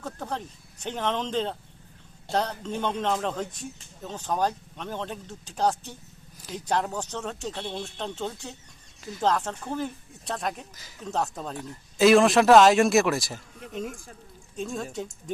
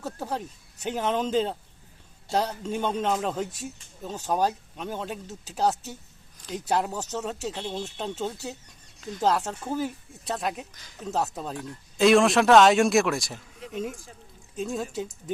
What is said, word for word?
করতে পারি, সেই আনন্দে তা নিমগ্ন আমরা হয়েছি। এবং সবাই, আমি অনেক দূর থেকে আসছি, এই চার বছর হচ্ছে এখানে অনুষ্ঠান চলছে, কিন্তু আসার খুবই ইচ্ছা থাকে, কিন্তু আসতে পারিনি। এই অনুষ্ঠানটার আয়োজন কে করেছে? ইনি ইনি হচ্ছে